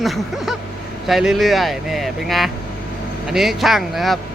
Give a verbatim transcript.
ใช้เรื่อยๆนี่เป็นไงอันนี้ช่างนะครับ